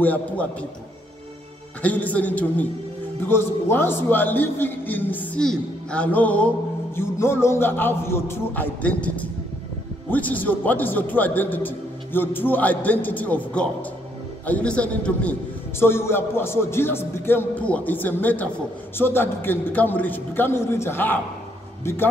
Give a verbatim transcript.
We are poor people. Are you listening to me? Because once you are living in sin, hello, you no longer have your true identity. Which is your, what is your true identity? Your true identity of God. Are you listening to me? So you were poor. So Jesus became poor. It's a metaphor. So that you can become rich. Becoming rich how? Become